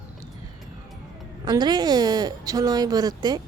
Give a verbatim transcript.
ಅಂದರೆ ಚೆನ್ನಾಗಿ ಬರುತ್ತೆ.